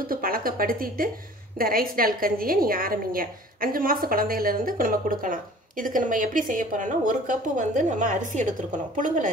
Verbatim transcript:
கொடுத்து பழக்கப்படுத்திட்டு இந்த ரைஸ் டால் கஞ்சியை நீங்கள் ஆரம்பிங்க. அஞ்சு மாதம் குழந்தையிலேருந்து நம்ம கொடுக்கலாம். இதுக்கு நம்ம எப்படி செய்ய போகிறோம்னா, ஒரு கப்பு வந்து நம்ம அரிசி எடுத்துருக்கணும், புழுங்கல்